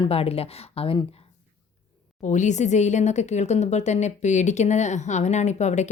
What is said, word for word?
പാടില്ല. അവൻ പോലീസ് ജയിലെന്നൊക്കെ കേൾക്കുമ്പോൾ തന്നെ പേടിക്കുന്ന അവനാണിപ്പോൾ അവിടേക്ക്